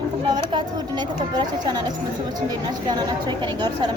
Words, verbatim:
ለበረካቱ ድና የተከበራችሁ ቻናላችን ቤተሰቦች እንዴት ናችሁ? ደህና ናችሁ? ከኔ ጋር ሰላም